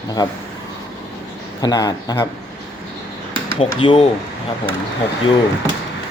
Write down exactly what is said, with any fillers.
นะครับขนาดนะครับหกยูนะครับผมหกยู